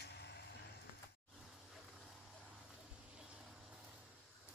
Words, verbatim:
(no speech)